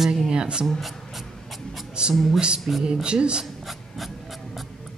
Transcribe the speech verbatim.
Taking out some some wispy edges.